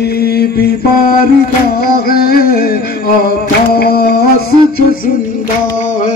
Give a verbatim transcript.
बीमारी का है आवाज जो जिंदा है।